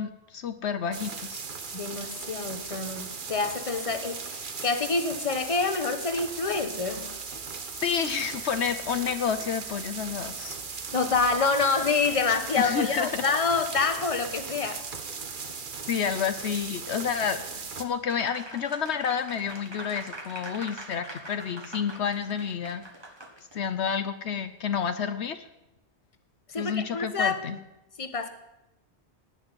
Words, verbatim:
súper bajitos. Demasiado, o sea, te hace pensar, ¿qué hace que dices? ¿Será que era mejor ser influencer? Sí, poner un negocio de pollos asados. Total, no, no, sí, demasiado, pollos asados, tacos, lo que sea. Sí, algo así, o sea, como que me, a mí, yo cuando me gradué me dio muy duro eso, como, uy, ¿será que perdí cinco años de mi vida estudiando algo que, que no va a servir? Sí, es un choque fuerte. Sí, pasa.